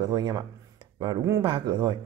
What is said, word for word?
cửa thôi anh em ạ. Và đúng ba cửa thôi.